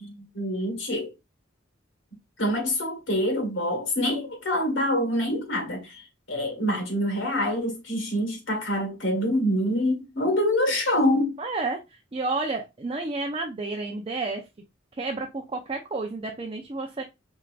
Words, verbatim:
Gente, cama de solteiro, box, nem aquela baú, nem nada. É, mais de mil reais, que gente, tá caro até dormir. Eu durmo no chão. É. E olha, nem é madeira, é M D F. Quebra por qualquer coisa, independente de você